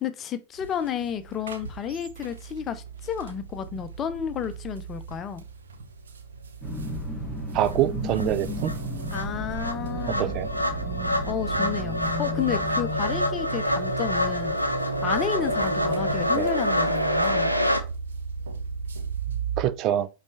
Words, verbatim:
근데 집 주변에 그런 바리게이트를 치기가 쉽지가 않을 것 같은데 어떤 걸로 치면 좋을까요? 가구, 전자제품 아, 어떠세요? 어, 좋네요. 어, 근데 그 바리게이트의 단점은 안에 있는 사람도 나가기가 네, 힘들다는 거잖아요. 그렇죠.